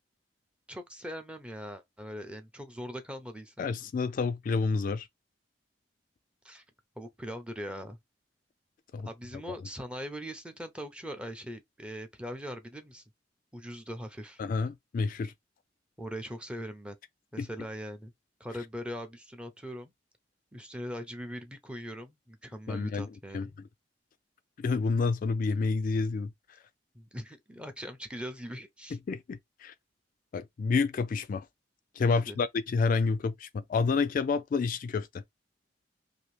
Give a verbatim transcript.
Çok sevmem ya. Öyle yani çok zorda kalmadıysa. Karşısında tavuk pilavımız var. Tavuk pilavdır ya. Tavuk Abi bizim pilav o abi. sanayi bölgesinde bir tane tavukçu var. Ay şey e, pilavcı var bilir misin? Ucuz da hafif. Aha, meşhur. Orayı çok severim ben. Mesela yani. Karabiberi abi üstüne atıyorum. Üstüne de acı biberi bir koyuyorum. Mükemmel bir Mükemmel, tat yani. mükemmel. Bundan sonra bir yemeğe gideceğiz gibi. Akşam çıkacağız gibi. Bak, büyük kapışma. Hadi. Kebapçılardaki herhangi bir kapışma. Adana kebapla içli köfte.